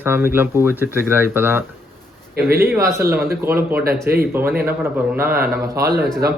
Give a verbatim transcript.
சாமிக்கெல்லாம் பூ வச்சுட்டு இருக்கிறா. இப்பதான் வெளி வாசல்ல வந்து கோலம் போட்டாச்சு. இப்போ வந்து என்ன பண்ண போறோம்னா நம்ம ஹாலில் வச்சுதான்